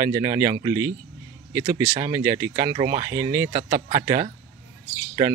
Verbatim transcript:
Panjenengan yang beli itu bisa menjadikan rumah ini tetap ada dan